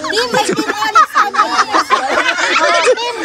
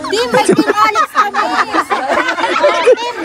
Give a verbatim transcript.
Team, may team Alex. Team.